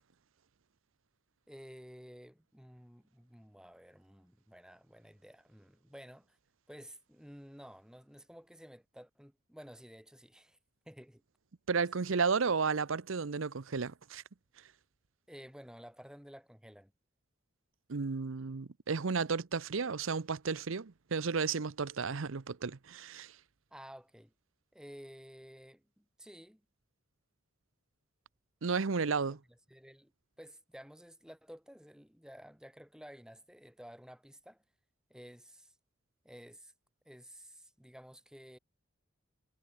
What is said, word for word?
Eh, mm, mm, a ver, mm, buena, buena idea. Mm, bueno, pues mm, no, no, no es como que se meta tan... Bueno, sí, de hecho sí. ¿Pero al congelador o a la parte donde no congela? Eh, bueno, la parte donde la congelan. Mm, ¿es una torta fría? O sea, un pastel frío. Que nosotros le decimos torta a los pasteles. Ah, ok. Eh, sí, No es un helado. podría ser el... Pues, digamos, es la torta, es el, ya, ya creo que lo adivinaste, eh, te voy a dar una pista. Es, es, es, digamos que